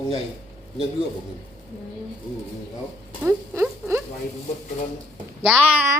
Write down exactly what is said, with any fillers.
ไงยังเลือกผมอยู่อืมอืมแล้วไว้บึ้ดกันยา